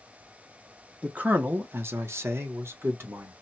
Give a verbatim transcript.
The Colonel, as I say, was good to my